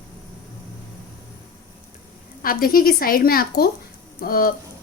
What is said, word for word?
आप देखिए कि साइड में आपको